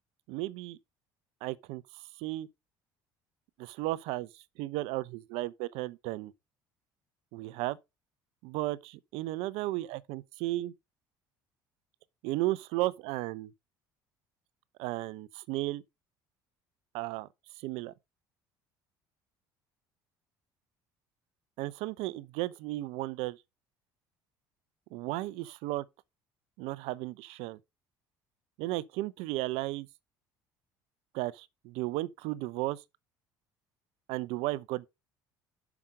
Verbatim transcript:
Maybe I can say the sloth has figured out his life better than we have. But in another way, I can say, you know, sloth and and snail are similar. And sometimes it gets me wondered, why is sloth not having the shell? Then I came to realize that they went through divorce and the wife got